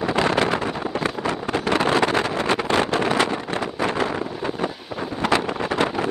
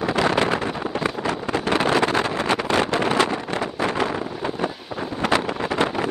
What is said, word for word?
(no speech)